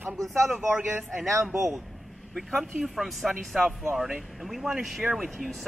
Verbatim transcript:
I'm Gonzalo Vargas, and now I'm bold. We come to you from sunny South Florida, and we want to share with you some